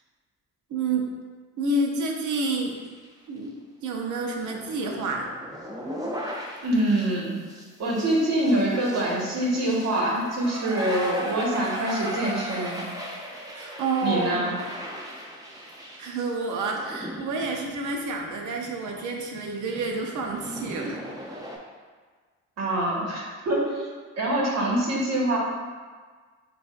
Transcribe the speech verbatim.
嗯，你最近嗯有没有什么计划？嗯，我最近有一个短期计划，就是我想开始健身。你哦，呢？我我也是这么想的，但是我坚持了一个月就放弃了。啊，然后长期计划。